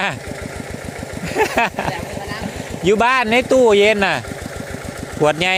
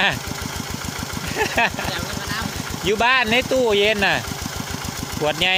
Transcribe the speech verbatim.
อยู่บ้านในตู้เย็นน่ะขวดใหญ่